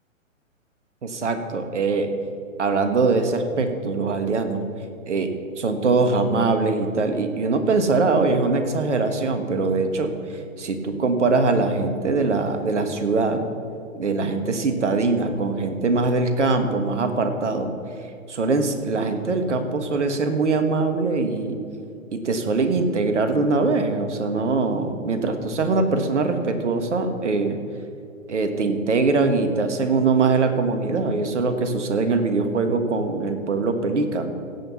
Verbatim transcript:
Exacto. Eh, hablando de ese aspecto, los aldeanos eh, son todos amables y tal. Y, y uno pensará, oye, es una exageración, pero de hecho, si tú comparas a la gente de la, de la ciudad, de la gente citadina, con gente más del campo, más apartado, suelen, s- la gente del campo suele ser muy amable y, y te suelen integrar de una vez. O sea, no, mientras tú seas una persona respetuosa, eh, eh, te integran y te hacen uno más de la comunidad. Y eso es lo que sucede en el videojuego con el pueblo Pelican.